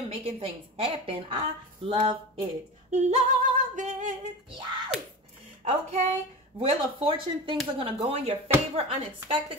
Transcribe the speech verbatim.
making things happen. I love it. Love it. Yes. Okay. Wheel of Fortune, things are going to go in your favor. Unexpected